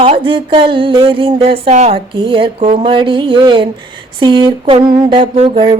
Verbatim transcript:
அது கல்லெறிந்த சாக்கியர் குமடியேன் சீர்கொண்ட புகழ்